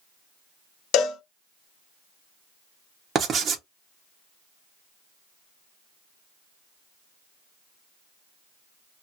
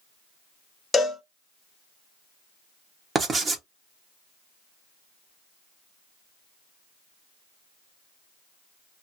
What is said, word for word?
(no speech)